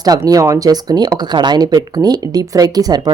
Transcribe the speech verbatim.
స్టవ్ని ఆన్ చేసుకుని ఒక కడాయిని పెట్టుకుని డీప్ ఫ్రైకి సరిపడా